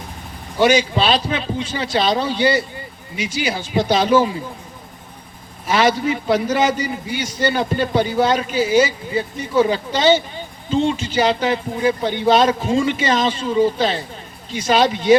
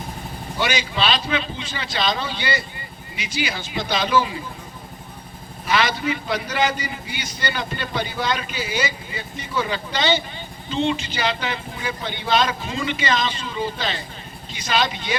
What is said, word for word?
और एक बात मैं पूछना चाह रहा हूं, ये निजी अस्पतालों में आदमी पंद्रह दिन बीस दिन अपने परिवार के एक व्यक्ति को रखता है, टूट जाता है पूरे परिवार, खून के आंसू रोता है कि साहब ये